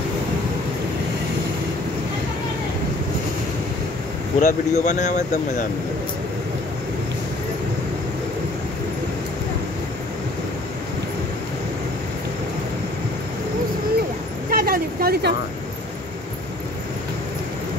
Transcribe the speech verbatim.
पूरा वीडियो बनाया हुआ तब मजा मिलेगा। जल्दी जल्दी चल।